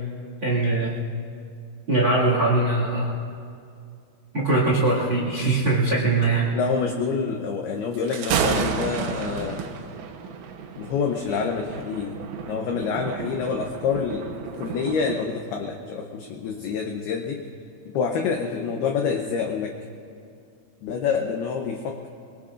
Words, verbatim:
آآ نراعي علينا ممكن ما يكونش هو الحقيقي بشكلٍ ما يعني. لأ هو مش بيقول هو يعني هو بيقول لك إن العالم ده آآ هو مش العالم الحقيقي، هو فاهم العالم الحقيقي اللي هو الأفكار الكلية الموجودة في عقلك مش أك مش الجزئيات، الجزئيات دي هو على فكرة الموضوع بدأ إزاي أقول لك، بدأ بإن هو بيفكر